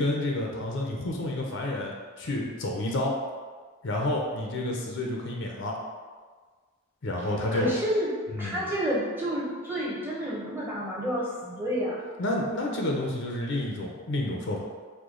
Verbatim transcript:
跟这个唐僧你护送一个凡人去走一遭，然后你这个死罪就可以免了。然后他就，可是他这个就罪真的有那么大吗？就要死罪呀、啊？那那这个东西就是另一种另一种说法。